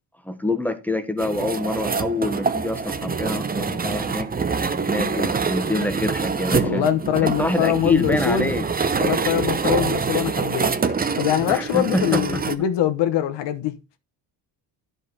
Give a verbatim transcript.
هاطلب لك كده كده، وأول مرة أول ما تيجي أصلًا حرفيًا هتروح هناك تقدم لك قرشك يا والله باشا، أنت راجل أنت واحد محترم أكيل باين وذوق، عليك. والله أنت راجل محترم وذوق شغلانة. طب يعني مالكش برضه في ال في البيتزا والبرجر والحاجات دي؟